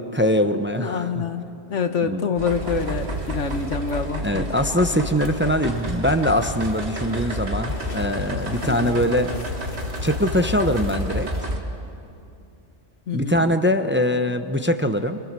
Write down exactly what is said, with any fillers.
kayaya vurmaya. Aynen. Evet evet tam olarak öyle ilerleyeceğim galiba. Evet, aslında seçimleri fena değil. Ben de aslında düşündüğün zaman e, bir tane böyle çakıl taşı alırım ben direkt. Hı Bir hı. tane de e, bıçak alırım.